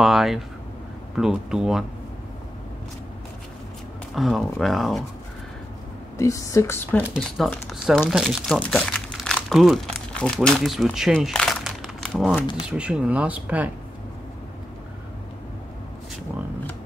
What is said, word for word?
five, Bluetooth. Oh well, this six pack is not, seven pack is not that good. Hopefully this will change. Come on, this will change. Last pack. One.